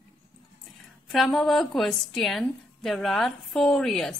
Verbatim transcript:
From our question, there are four years.